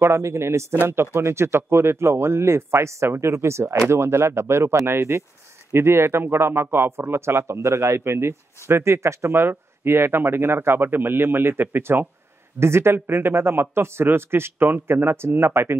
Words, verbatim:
కూడా మీకు నేను ఇస్తున్నాను తక్కువ నుంచి తక్కువ రేట్లో ఓన్లీ ఫైవ్ సెవెంటీ రూపీస్ ఐదు వందల డెబ్బై రూపాయలు ఇది ఇది ఐటమ్ కూడా మాకు ఆఫర్లో చాలా తొందరగా అయిపోయింది. ప్రతి కస్టమర్ ఈ ఐటమ్ అడిగినారు కాబట్టి మళ్ళీ మళ్ళీ తెప్పించాం. డిజిటల్ ప్రింట్ మీద మొత్తం సిరోస్కి స్టోన్ కింద చిన్న పైపింగ్